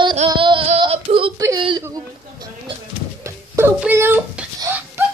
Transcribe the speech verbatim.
Poopy loop. Poopy loop.